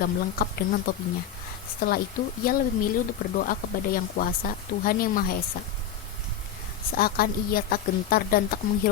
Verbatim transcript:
lengkap dengan topinya. Setelah itu, ia lebih memilih untuk berdoa kepada Yang Kuasa, Tuhan Yang Maha Esa. Seakan ia tak gentar dan tak menghiraukan